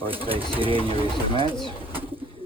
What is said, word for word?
Ось цей сиреневий самець.